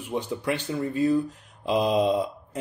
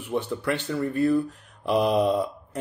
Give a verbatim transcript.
was the Princeton Review. Uh,